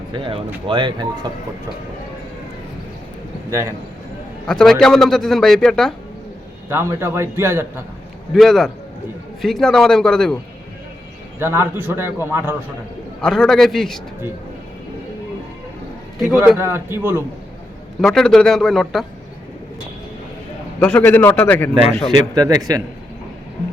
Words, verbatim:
এখন ভয়ে খালি ছটফট ছটফট দেখেন। আচ্ছা ভাই কেমন দাম চাচ্ছেন ভাই এই পেয়ারটা? দাম এটা ভাই দুই হাজার টাকা। দুই হাজার ফিক্স না দামাদামি করা দেবো? জান আর দুশো টাকা কম, আঠারোশো টাকা। আঠারোশো টাকায় ফিক্সড? জি। কি কি বলুন, নটটা ধরে দেখেন তো ভাই, নটটা দর্শক এই যে নটটা দেখেন, মাশাআল্লাহ শেপটা দেখছেন?